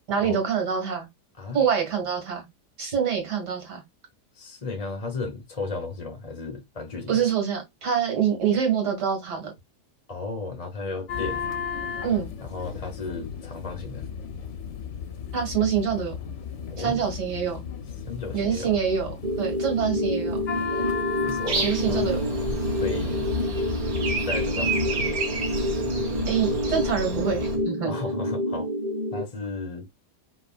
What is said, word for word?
哪里都看得到它，户外也看得到它，室内也看得到它。室内看到它是很抽象的东西吗？还是蛮具体的？不是抽象，它你你可以摸得到它的。哦，然后它有电。嗯。然后它是长方形的。它什么形状都有，三角形也有，圆形也有，对，正方形也有，什么形状都有。所以大家知道。哎，正常人不会。好，它是